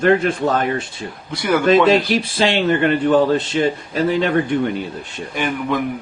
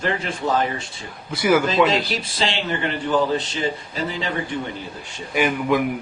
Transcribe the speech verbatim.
They're just liars too. But see, the they, point they is, keep saying they're going to do all this shit, and they never do any of this shit. And when